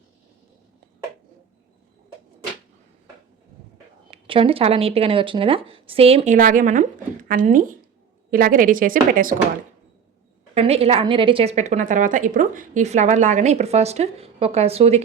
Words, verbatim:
చూడండి చాలా నీట్గా అనేది వచ్చింది కదా. సేమ్ ఇలాగే మనం అన్నీ ఇలాగే రెడీ చేసి పెట్టేసుకోవాలి. చూడండి ఇలా అన్నీ రెడీ చేసి పెట్టుకున్న తర్వాత ఇప్పుడు ఈ ఫ్లవర్ లాగానే ఇప్పుడు ఫస్ట్ ఒక సూదికి